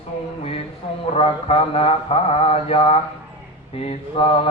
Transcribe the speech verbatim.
สุงวิสุงรักขณาทายาทิส